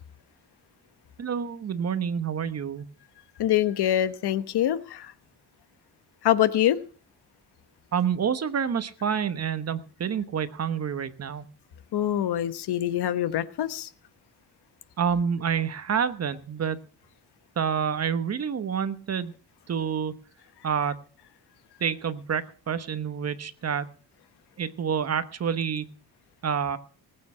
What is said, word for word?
Hello, good morning. How are you? I'm doing good, thank you. How about you? I'm also very much fine and I'm feeling quite hungry right now. Oh, I see. Did you have your breakfast? Um, I haven't, but uh, I really wanted to uh, take a breakfast in which that it will actually uh,